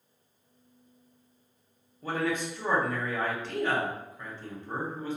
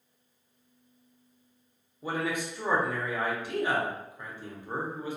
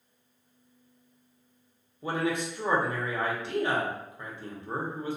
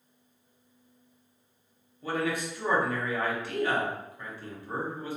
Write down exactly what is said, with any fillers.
"What an extraordinary idea!" cried the Emperor, who was